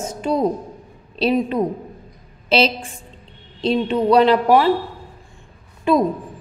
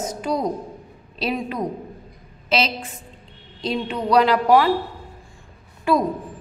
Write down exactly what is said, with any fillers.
two into x into one upon two